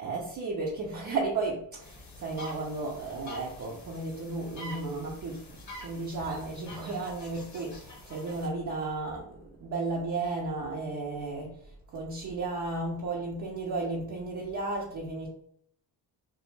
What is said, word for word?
Eh sì, perché magari poi, sai, no, quando, eh, ecco, come hai detto tu, uno non ha più quindici anni, cinque anni, per cui cioè, vive una vita bella piena e concilia un po' gli impegni tuoi e gli impegni degli altri, quindi